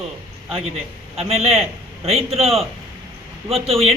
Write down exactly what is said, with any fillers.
ಆಗಿದೆ. ಆಮೇಲೆ ರೈತರು ಇವತ್ತು